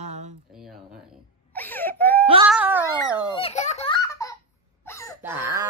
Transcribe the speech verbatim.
Kaya nga eh. Wow!